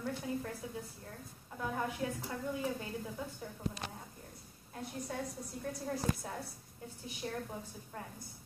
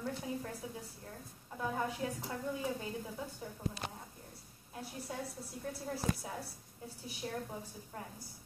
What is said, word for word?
November twenty-first of this year about how she has cleverly evaded the bookstore for one and a half years. And she says the secret to her success is to share books with friends.